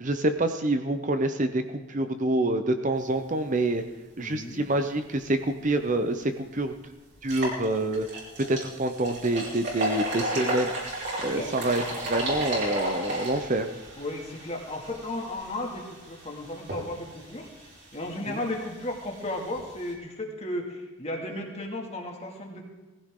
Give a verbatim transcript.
Je ne sais pas si vous connaissez des coupures d'eau euh, de temps en temps, mais juste imagine que ces coupures, euh, ces coupures du- durent euh, peut-être pendant des, des- des- des semaines. Euh, ça va être vraiment euh, l'enfer. Oui, c'est clair. En fait, on, on a des coupures, enfin, nous allons avoir des coupures. Et en général, les coupures qu'on peut avoir, c'est du fait qu'il y a des maintenances dans la station